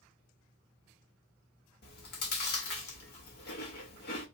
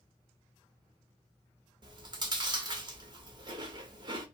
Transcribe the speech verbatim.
(no speech)